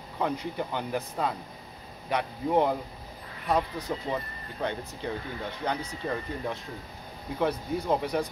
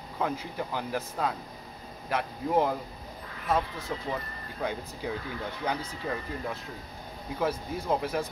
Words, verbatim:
country to understand that you all have to support the private security industry and the security industry, because these officers